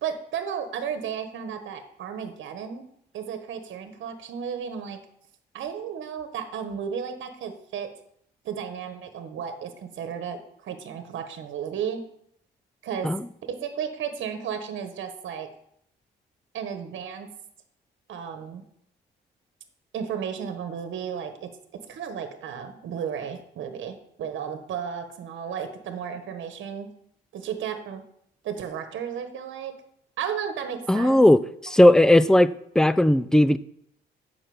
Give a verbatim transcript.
But then the other day I found out that Armageddon is a Criterion Collection movie, and I'm like, I didn't know that a movie like that could fit the dynamic of what is considered a Criterion Collection movie. Because huh? basically Criterion Collection is just like an advanced um, information of a movie. Like it's it's kind of like a Blu-ray movie with all the books and all like the more information that you get from the directors, I feel like. I don't know if that makes sense. Oh, so it's like back when D V D